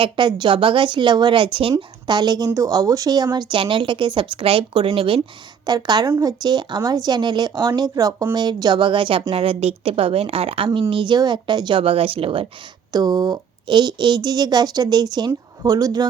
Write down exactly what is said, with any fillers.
একটা জবা গাছ লাভার আছেন তাহলে কিন্তু অবশ্যই আমার চ্যানেলটাকে সাবস্ক্রাইব করে নেবেন। তার কারণ হচ্ছে আমার চ্যানেলে অনেক রকমের জবা গাছ আপনারা দেখতে পাবেন, আর আমি নিজেও একটা জবা গাছ লাভার। তো এই এই যে যে গাছটা দেখছেন হলুদ রঙ